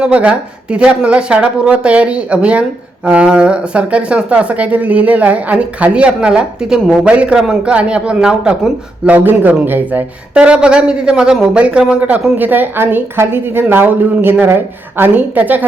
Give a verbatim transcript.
बघा तिथे आपल्याला शाळापूर्व तयारी अभियान सरकारी संस्था असं काहीतरी लिहिलेलं आहे आणि खाली आपल्याला तिथे मोबाईल क्रमांक आणि आपलं नाव टाकून लॉग इन करून घ्यायचं आहे. तर बघा मी तिथे माझा मोबाईल क्रमांक टाकून घेत आहे आणि खाली तिथे नाव लिहून घेणार आहे आणि त्याच्या